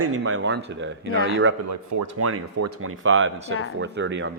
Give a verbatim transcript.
I didn't need my alarm today. You know, yeah. You're up at like four twenty or four twenty-five instead yeah. of four thirty on the